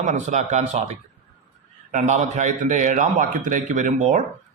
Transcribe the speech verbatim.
മനസ്സിലാക്കാൻ സാധിക്കും. രണ്ടാം അധ്യായത്തിൻ്റെ ഏഴാം വാക്യത്തിലേക്ക് വരുമ്പോൾ